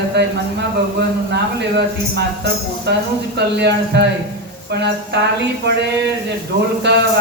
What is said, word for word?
મનમાં ભગવાનનું નામ લેવાથી માત્ર પોતાનું જ કલ્યાણ થાય, પણ આ તાલી પડે, જે ઢોલકા